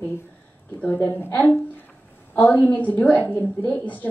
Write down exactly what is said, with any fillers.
gitu. Dan and all you need to do at the end of the day is just